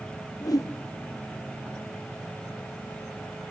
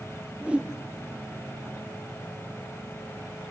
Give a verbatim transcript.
(no speech)